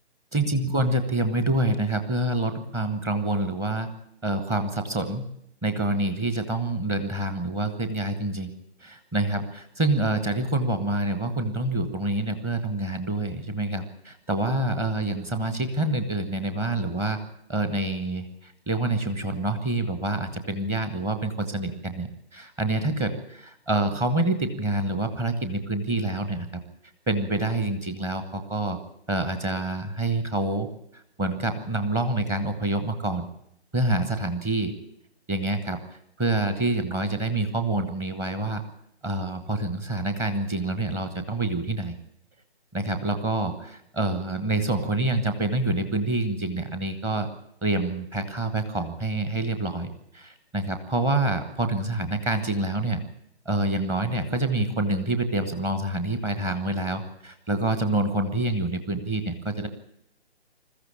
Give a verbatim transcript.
จริง ๆ ควรจะเตรียมไว้ด้วยนะครับ เพื่อลดความกังวล หรือว่า เอ่อ ความสับสนในกรณีที่จะต้องเดินทาง หรือว่าเคลื่อนย้ายจริง ๆ นะครับ ซึ่ง เอ่อ จากที่คุณบอกมาเนี่ยว่า คุณต้องอยู่ตรงนี้เนี่ยเพื่อทำงานด้วย ใช่ไหมครับ แต่ว่า เอ่อ อย่างสมาชิกท่านอื่น ๆ เนี่ยในบ้าน หรือว่า เอ่อ ใน เรียกว่าในชุมชนเนาะ ที่แบบว่าอาจจะเป็นญาติ หรือว่าเป็นคนสนิทกันเนี่ย อันเนี้ยถ้าเกิด เอ่อ เขาไม่ได้ติดงาน หรือว่าภารกิจในพื้นที่แล้วเนี่ยนะครับ เป็นไปได้จริง ๆ แล้วเขาก็ เอ่อ อาจจะให้เขาเหมือนกับนำร่องในการอพยพมาก่อน เพื่อหาสถานที่ อย่างเงี้ยครับ เพื่อที่อย่างน้อยจะได้มีข้อมูลตรงนี้ไว้ว่า เอ่อ พอถึงสถานการณ์จริง ๆ แล้วเนี่ย เราจะต้องไปอยู่ที่ไหนนะครับ แล้วก็ เอ่อ ในส่วนคนที่ยังจำเป็นต้องอยู่ในพื้นที่จริง ๆ เนี่ย อันนี้ก็เตรียมแพ็กข้าวแพ็กของให้ ให้เรียบร้อยนะครับ เพราะว่าพอถึงสถานการณ์จริงแล้วเนี่ย เอ่อ อย่างน้อยเนี่ยก็จะมีคนหนึ่งที่ไปเตรียมสำรองสถานที่ปลายทางไว้แล้ว แล้วก็จำนวนคนที่ยังอยู่ในพื้นที่เนี่ยก็จะได้